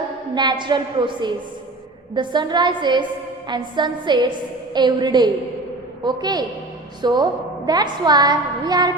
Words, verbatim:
natural process. The sun rises and sun sets every day. Okay, so that's why we are